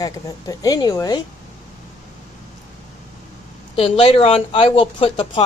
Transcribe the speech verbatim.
back of it. But anyway, then later on I will put the pot